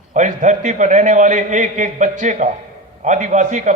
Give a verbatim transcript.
और इस धरती पर रहने वाले एक एक बच्चे का, आदिवासी का